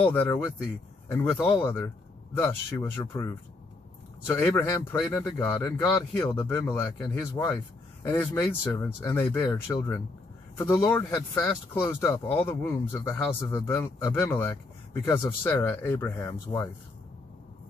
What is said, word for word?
all that are with thee, and with all other. Thus she was reproved. So Abraham prayed unto God, and God healed Abimelech and his wife, and his maidservants, and they bare children. For the Lord had fast closed up all the wombs of the house of Abimelech, because of Sarah, Abraham's wife.